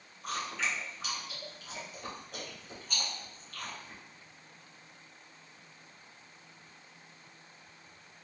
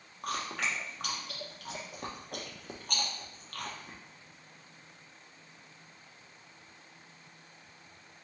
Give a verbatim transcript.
(no speech)